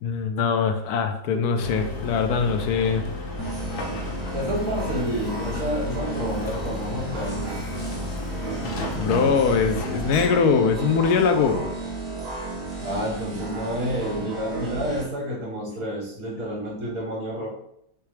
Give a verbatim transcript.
Mm, No, ah, pues no sé, la verdad no lo sé. Esa es fácil, esa, esa pregunta la conozco casi. Bro, es, es negro, es un murciélago. Ah, entonces no, eh, mira, mira esta que te mostré, es literalmente un demonio rojo.